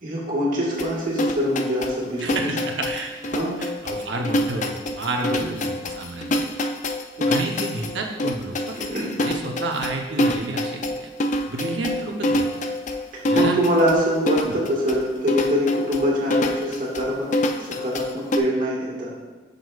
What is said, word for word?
이거 coaches कौन-से से करोगे यार सब बिजनेस? हां? फार मोठं फार मोठं साम्राज्य आणि ते घेतात कोण लोकं? जे स्वतः आय-आय-टी झालेले असे ब्रिलियंट लोकं घेतात. मग तुम्हाला असं वाटतं का सर, कधी-कधी कुटुंबाच्या अपेक्षा सकारात्मक सकारात्मक प्रेरणा देतात?